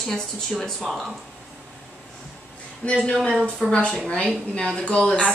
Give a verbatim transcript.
chance to chew and swallow. And there's no medal for rushing, right? You know, the goal is